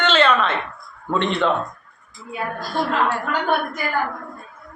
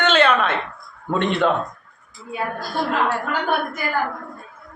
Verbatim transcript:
ஆனாய் முடிஞ்சுதான்